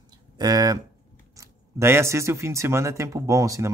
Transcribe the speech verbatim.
É, daí a sexta e o fim de semana é tempo bom, assim,